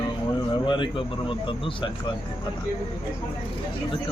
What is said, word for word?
ವ್ಯಾವಹಾರಿಕ ಬರುವಂಥದ್ದು ಸಂಕ್ರಾಂತಿ ಫಲ. ಅದಕ್ಕೆ